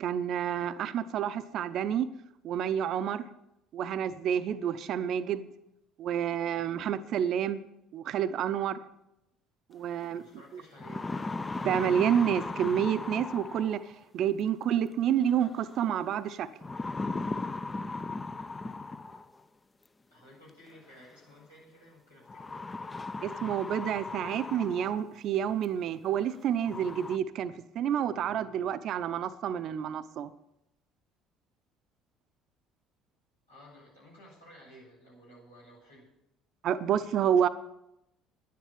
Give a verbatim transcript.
كان احمد صلاح السعدني ومي عمر وهنا الزاهد وهشام ماجد ومحمد سلام وخالد انور، و ده مليان ناس، كميه ناس، وكل جايبين كل اتنين ليهم قصه مع بعض شكل. اسمه بضع ساعات من يوم في يوم ما، هو لسه نازل جديد، كان في السينما واتعرض دلوقتي على منصة من المنصات. اه ممكن اتفرج عليه لو لو لو حلو. بص هو